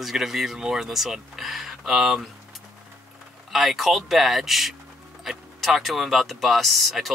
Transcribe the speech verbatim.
There's gonna be even more in this one. Um, I called Badge. I talked to him about the bus. I told